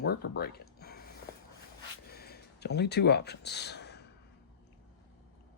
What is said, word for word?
work or break it. It's only two options.